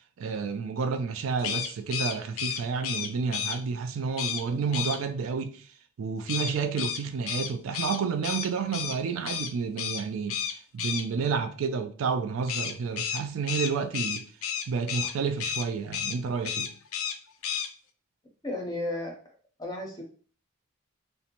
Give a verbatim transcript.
آآ مجرد مشاعر بس كده خفيفة يعني والدنيا هتعدي، حاسس إن هو واخدين الموضوع جد أوي، وفي مشاكل وفي خناقات وبتاع. إحنا آه كنا بنعمل كده وإحنا صغيرين عادي، بن بن يعني بن بنلعب كده وبتاع وبنهزر وكده، بس حاسس إن هي دلوقتي بقت مختلفة شوية يعني. أنت رأيك إيه؟ يعني آه، أنا حاسس